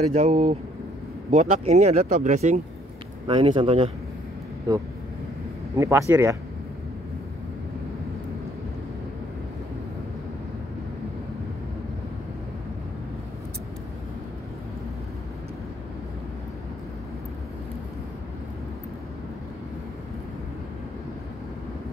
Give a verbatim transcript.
dari jauh. Botak ini adalah top dressing. Nah ini contohnya tuh, ini pasir ya.